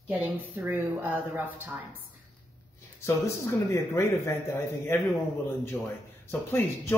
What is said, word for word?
getting through uh, the rough times. So this is going to be a great event that I think everyone will enjoy. So please join